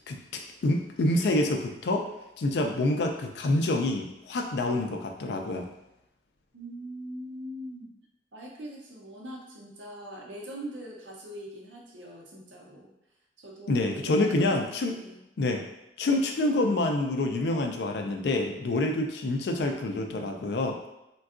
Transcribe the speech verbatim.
그 음, 음색에서부터 진짜 뭔가 그 감정이 확 나오는 것 같더라고요. 음. 마이클 잭슨 워낙 진짜 레전드 가수이긴 하지요, 진짜로. 네, 저도 저는 그냥 춤, 네. 네, 춤추는 것만으로 유명한 줄 알았는데 노래도 진짜 잘 부르더라고요.